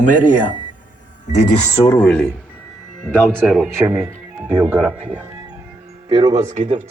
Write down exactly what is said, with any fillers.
მერია დიდი სურვილი დავწერო ჩემი ბიოგრაფია. პირობას გიდებთ